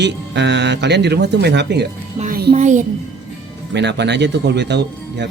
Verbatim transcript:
Uh, kalian di rumah tuh main H P nggak? Main. Main. Main apa aja tuh kalau boleh tahu? Ya.